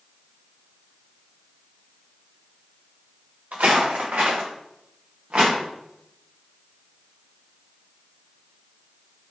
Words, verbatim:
(no speech)